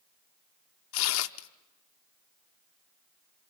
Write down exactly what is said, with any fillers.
(no speech)